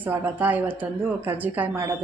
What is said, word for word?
ಸ್ವಾಗತ. ಇವತ್ತೊಂದು ಕರ್ಜಿಕಾಯಿ ಮಾಡೋದು